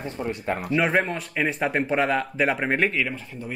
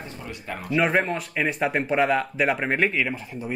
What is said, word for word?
Gracias por visitarnos. Nos vemos en esta temporada de la Premier League. Iremos haciendo vídeos.